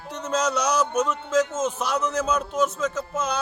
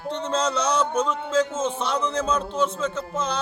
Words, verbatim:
ಬದುಕಬೇಕು, ಸಾಧನೆ ಮಾಡಿ ತೋರಿಸ್ಬೇಕಪ್ಪ.